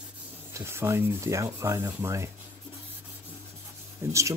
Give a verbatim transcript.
to find the outline of my instrument.